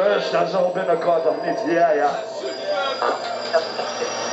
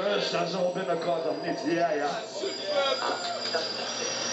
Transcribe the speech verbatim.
Daar zal binnenkort nog niet, ja ja.